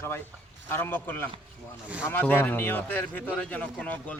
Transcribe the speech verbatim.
সবাই আরম্ভ করলাম। আমাদের নিয়তের ভিতরে যেন কোনো গোল